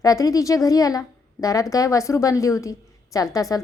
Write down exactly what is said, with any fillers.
रात्री तिच्या घरी आला. दारात गाय वासरू बांधली होती. चालता चालता